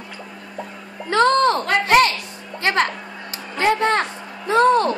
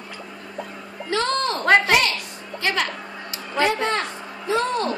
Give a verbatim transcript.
No! What? Hey! Get back! What? Get back! No!